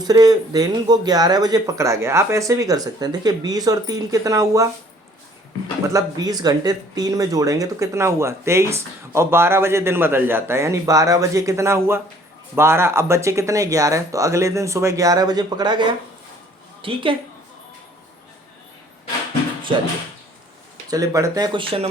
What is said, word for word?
दूसरे दिन वो ग्यारह बजे पकड़ा गया। आप ऐसे भी कर सकते हैं, देखिए बीस और तीन कितना हुआ, मतलब बीस घंटे तीन में जोड़ेंगे तो कितना हुआ तेईस, और बारह बजे दिन बदल जाता है, यानी बारह बजे कितना हुआ बारह, अब बच्चे कितने ग्यारह, तो अगले दिन सुबह ग्यारह बजे पकड़ा गया। ठीक है, चलिए चलिए बढ़ते हैं क्वेश्चन नंबर